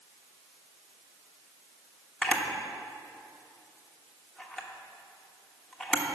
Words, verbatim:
(no speech)